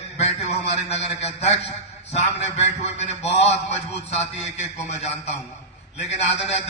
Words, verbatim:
बैठे हुए हमारे नगर के अध्यक्ष, सामने बैठे हुए मेरे बहुत मजबूत साथी, एक एक को मैं जानता हूं, लेकिन आदरणीय